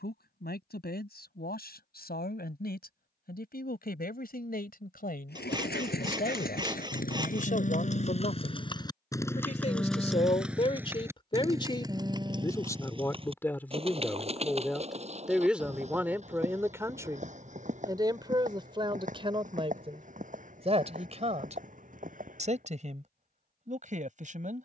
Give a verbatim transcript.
cook, make the beds, wash, sew and knit, and if you will keep everything neat and clean, you can stay with us. You shall want for nothing. Pretty things to sell, very cheap, very cheap. Little Snow White looked out of the window and called out, "There is only one emperor in the country, and Emperor the Flounder cannot make them. That he can't." Said to him, "Look here, fisherman,